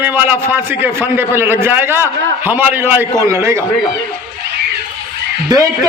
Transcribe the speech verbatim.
वाला फांसी के फंदे पे लटक जाएगा, हमारी लड़ाई कौन लड़ेगा? देखते